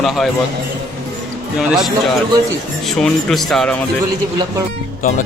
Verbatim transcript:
হয় বল আমাদের star Santu star আমাদের তো আমরা